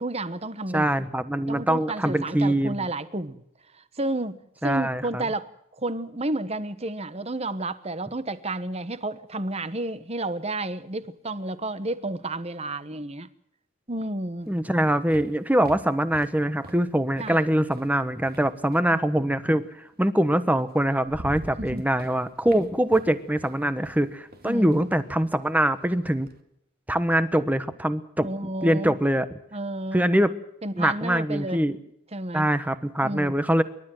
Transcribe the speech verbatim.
ทุกอย่างมันต้องทำใชเป็่น ครับ มัน มันตต้อง ้องการทำเปสื่อ็นทสารีกับคนหม ลาย ๆ กลุ่ม ซึ่ง ใชซ่ึ่งคครับ นแต่ละคนไม่เหมือนกันจริง ๆ อะ เราต้องยอมรับ แต่เราต้องจัดการยังไงให้เขาทำงานให้ ให้เราได้ ได้ถูกต้อง แล้วก็ได้ตรงตามเวลา อะไรอย่างเงี้ย อืม อืม ใช่ครับพี่ ย พี่บอกว่าสัมมนาใช่ไหมครับ? คือผมเนี่ใชยกำลังจะ่ ลงสัมมนาเหมือนกัน แต่แบบสัมมนาของผมเนี่ย คือมันกลุ่มละ สอง คนอะครับ แล้วเขาให้จับเองได้ว่า คู่ คู่พรอเจกต์ในสัมมนาเนี่ย คือต้อองอยู่ืม ตั้งแต่ทำสัมมนาไปจนถึงทำงานจบเลยครับ ทำจบ อ๋อ เรียนจบเลยอะ เออ คืออันนี้แบบเป็น พหนาร์ตเนอรนักมาก์ ไปเลย จริงพี่ ใช่ไหม? ใช่ครับ เป็น พาร์ตเนอร์ ไปอืม เลย เขาเลย